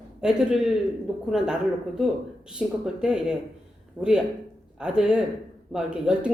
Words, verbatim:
애들을 놓고나 나를 놓고도 귀신 꺾을 때 이래 우리 아들 막 이렇게 열등